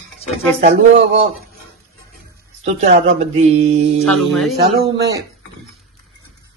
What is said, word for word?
Sì, questa è l'uovo, tutta la roba di salume, salume.